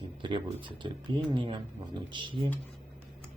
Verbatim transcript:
Їм требується терпіння, вночі.